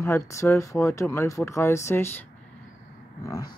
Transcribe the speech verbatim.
halb zwölf heute um elf Uhr dreißig. Ja.